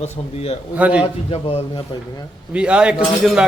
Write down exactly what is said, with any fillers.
ਬਸ ਹੁੰਦੀ ਹੈ ਉਹ ਆ ਚੀਜ਼ਾਂ ਬਦਲਣੀਆਂ ਪੈਂਦੀਆਂ ਵੀ ਆ ਇੱਕ ਸੀਜ਼ਨ ਲਾ